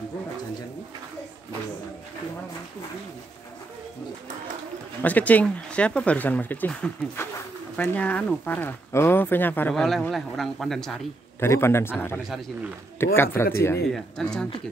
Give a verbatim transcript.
Mas Kecing, siapa barusan Mas Kecing? Fan-nya anu Farel. Oh, fan-nya Farel. Oleh-oleh orang Pandansari. Dari Pandansari. Oh, Pandansari sini ya. Dekat oh, berarti ya. Iya, cantik-cantik ya.